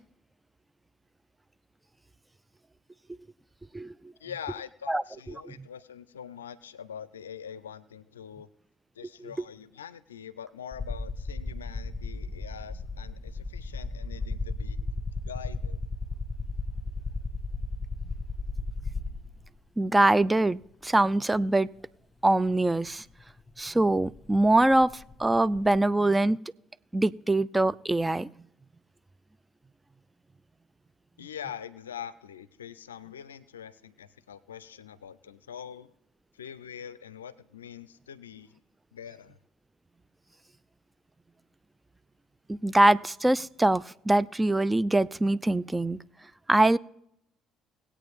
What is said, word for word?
Yeah, I thought so. It wasn't so much about the A I wanting to destroy humanity, but more about seeing humanity as an insufficient and needing to be guided. Guided sounds a bit ominous. So, more of a benevolent dictator A I. Yeah, exactly. It raised some really interesting ethical question about control, free will, and what it means to be better. That's the stuff that really gets me thinking. I